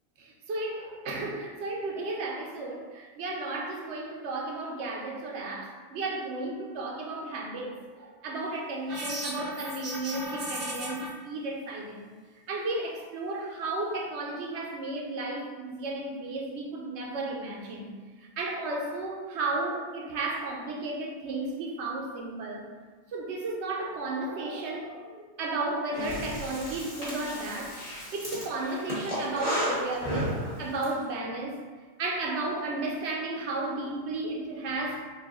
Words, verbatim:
So in, so in today's episode, we are not just going to talk about gadgets or apps. We are going to talk about habits, about attention, about convenience, dependence, speed, and silence. And we'll explore how technology has made life easier in ways we could never imagine, and also how it has complicated things we found simple. So this is not a conversation about whether technology is good or bad. It's a conversation about awareness, about balance, and about understanding how deeply it has